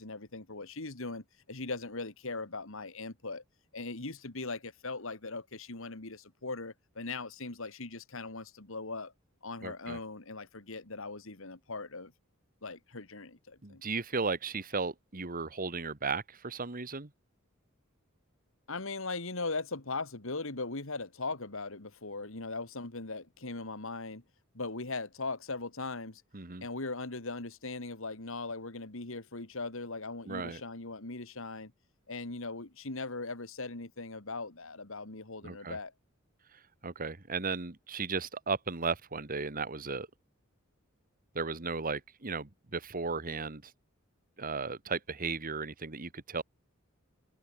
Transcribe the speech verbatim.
and everything for what she's doing, and she doesn't really care about my input. And it used to be like, it felt like that, okay, she wanted me to support her, but now it seems like she just kind of wants to blow up on her okay. own and like forget that I was even a part of like her journey type thing. Do you feel like she felt you were holding her back for some reason? I mean, like, you know, that's a possibility, but we've had a talk about it before. You know, that was something that came in my mind, but we had a talk several times, mm-hmm. and we were under the understanding of like, no, like we're going to be here for each other. Like, I want you right. to shine, you want me to shine. And, you know, she never ever said anything about that, about me holding okay. her back. Okay. And then she just up and left one day, and that was it. There was no, like, you know, beforehand uh, type behavior or anything that you could tell